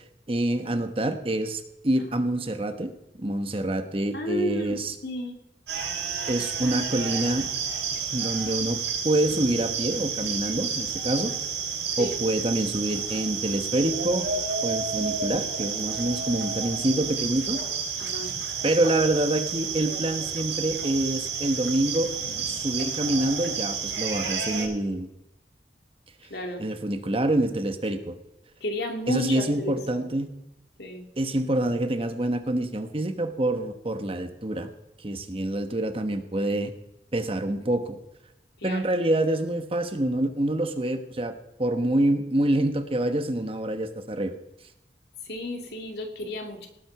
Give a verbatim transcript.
Eh, anotar es ir a Monserrate. Monserrate Ah, es, sí. es una colina donde uno puede subir a pie o caminando, en este caso, o Sí. puede también subir en telesférico o en funicular, que es más o menos como un trencito pequeñito. Ajá. Pero la verdad aquí el plan siempre es el domingo subir caminando y ya pues lo bajas en el, Claro. en el funicular o en el telesférico. Quería Eso sí mucho es hacer eso. importante, Sí. es importante que tengas buena condición física por, por la altura, que si en la altura también puede pesar un poco. Pero en Claro. realidad es muy fácil, uno, uno lo sube, o sea, por muy, muy lento que vayas, en una hora ya estás arriba. Sí, sí, yo quería mucho.